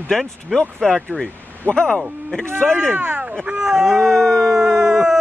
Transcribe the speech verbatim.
Condensed milk factory. Wow, exciting. Wow.